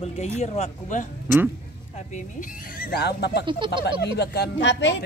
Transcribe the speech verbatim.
Bergahir aku bah. Hmm? H P ini. Dah bapak bapak di bahkan. H P